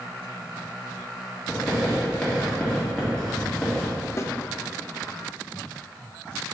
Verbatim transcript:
(no speech)